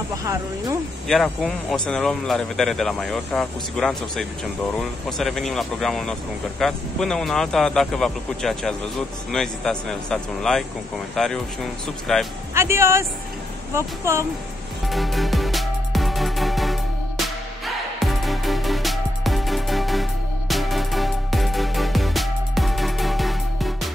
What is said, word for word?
paharului, nu? Iar acum o să ne luăm la revedere de la Mallorca, cu siguranță o să-i ducem dorul, o să revenim la programul nostru încărcat. Până una alta, dacă v-a plăcut ceea ce ați văzut, nu ezitați să ne lăsați un like, un comentariu și un subscribe. Adios! Vă pupăm!